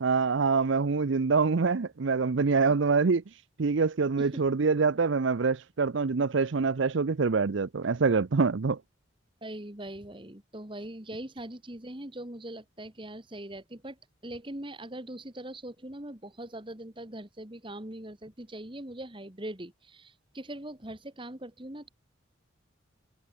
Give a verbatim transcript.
हाँ हाँ, मैं हूँ, जिंदा हूँ मैं मैं कंपनी आया हूँ तुम्हारी। ठीक है, उसके बाद मुझे छोड़ दिया जाता है, फिर मैं फ्रेश करता हूँ, जितना फ्रेश होना है फ्रेश होके फिर बैठ जाता हूँ, ऐसा करता हूँ मैं तो। वही वही वही तो वही यही सारी चीजें हैं जो मुझे लगता है कि यार सही रहती, बट लेकिन मैं अगर दूसरी तरफ सोचूं ना, मैं बहुत ज्यादा दिन तक घर से भी काम नहीं कर सकती, चाहिए मुझे हाइब्रिड ही, कि फिर वो घर से काम करती हूँ ना,